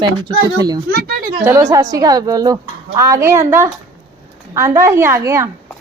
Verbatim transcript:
PAN ਚੁੱਕ ਥੱਲੇ ਚਲੋ ਸਤਿ ਸ਼੍ਰੀ ਅਕਾਲ ਬੋਲੋ ਆ ਗਏ ਆਂਦਾ ਆਂਦਾ ਅਸੀਂ ਆ ਗਏ ਆ